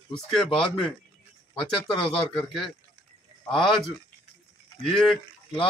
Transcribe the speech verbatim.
उसके बाद में पचहत्तर हजार करके आज एक लाख